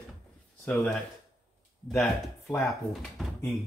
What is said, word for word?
so that that flap will